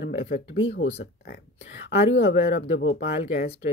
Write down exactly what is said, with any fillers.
Effect भी हो सकता है। Are you aware of the Bhopal gas